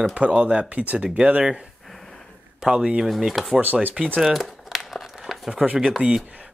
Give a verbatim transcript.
I'm gonna put all that pizza together, probably even make a four slice pizza. Of course, we get the